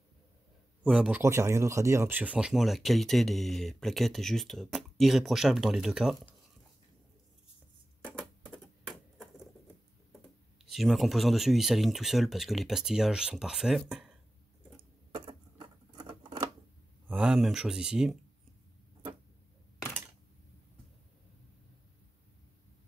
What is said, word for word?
Voilà, bon, je crois qu'il n'y a rien d'autre à dire, hein, parce que franchement, la qualité des plaquettes est juste euh, irréprochable dans les deux cas. Si je mets un composant dessus, il s'aligne tout seul parce que les pastillages sont parfaits. Voilà, même chose ici.